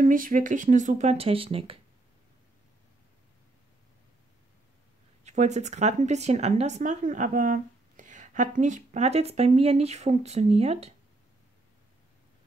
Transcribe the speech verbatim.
Für mich wirklich eine super Technik. Ich wollte es jetzt gerade ein bisschen anders machen, aber hat, nicht, hat jetzt bei mir nicht funktioniert.